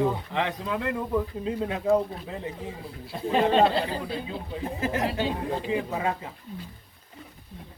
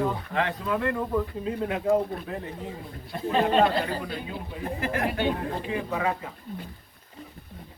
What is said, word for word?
Ah, simameni huko, mimi nakaa huko mbele nyinyi. Unakaa karibu na nyumba hiyo. Mpokee baraka.